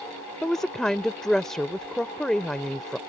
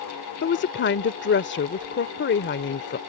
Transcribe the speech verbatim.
There was a kind of dresser with crockery hanging